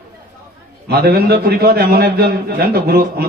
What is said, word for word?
মাধবেন্দ্র পুরীপাদ এমন একজন, জানেন তো, গুরু